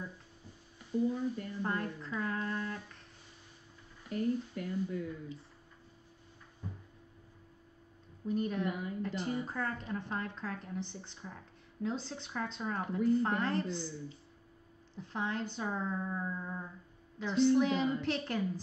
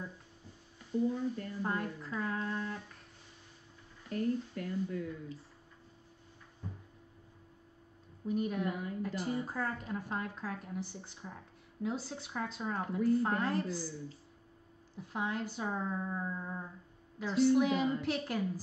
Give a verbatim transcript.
Four bamboos. Five crack. Eight bamboos. We need a, a two crack and a five crack and a six crack. No six cracks are out, Three but the fives, bamboos. the fives are, they're Two slim dots. pickings.